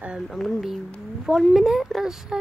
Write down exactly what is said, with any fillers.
Um, I'm going to be one minute, let's say.